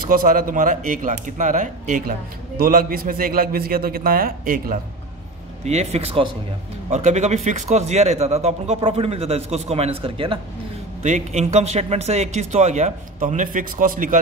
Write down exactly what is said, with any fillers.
इसको सारा तुम्हारा एक लाख, कितना आ रहा है एक लाख, दो लाख बीस में से एक लाख बीस गया तो कितना आया एक लाख, तो ये फिक्स कॉस्ट हो गया। और कभी कभी फिक्स कॉस्ट दिया रहता था तो अपन को प्रॉफिट मिलता था इसको उसको माइनस करके, है ना। तो एक इनकम स्टेटमेंट से एक चीज़ तो आ गया, तो हमने फिक्स कॉस्ट निकाल